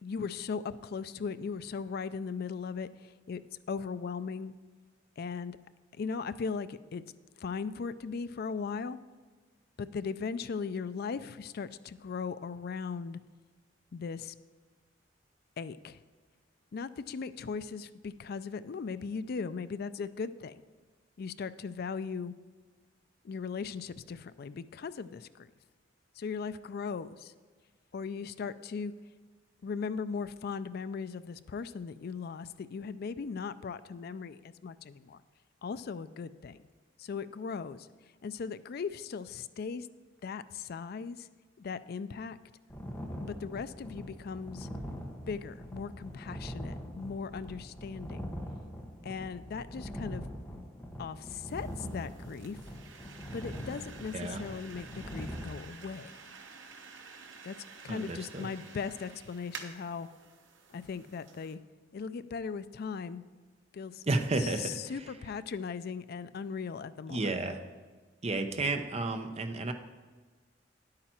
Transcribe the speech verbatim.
you were so up close to it, you were so right in the middle of it, it's overwhelming. And, you know, I feel like it's fine for it to be for a while, but that eventually your life starts to grow around this ache. Not that you make choices because of it. Well, maybe you do. Maybe that's a good thing. You start to value your relationships differently because of this grief. So your life grows. Or you start to remember more fond memories of this person that you lost that you had maybe not brought to memory as much anymore. Also a good thing. So it grows. And so that grief still stays that size, that impact, but the rest of you becomes bigger, more compassionate, more understanding. And that just kind of offsets that grief, but it doesn't necessarily yeah. make the grief go away. That's kind Understood. of just my best explanation of how I think that the it'll get better with time feels super patronizing and unreal at the moment. Yeah. Yeah, it can't, um, and, and I,